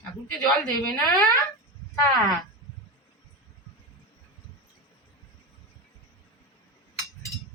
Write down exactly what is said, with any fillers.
ঠাকুরকে জল দেবে না? থাক।